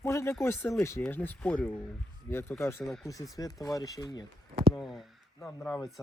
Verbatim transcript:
Може для когось це лишнє, я ж не спорю. Як то кажуть, на вкус і цвет товаришів нет. Но нам нравится